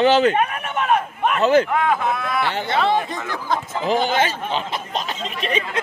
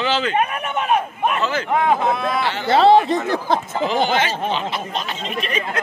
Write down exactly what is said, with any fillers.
Abi. Abi.